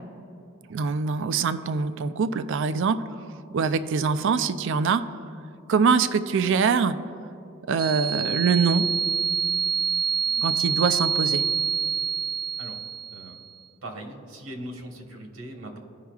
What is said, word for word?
Dans dans au sein de ton ton couple, par exemple, ou avec tes enfants, si tu en as, comment est-ce que tu gères, heu, le non quand il doit s'imposer? Alors, heu, pareil, s'il y a une notion de sécurité, ma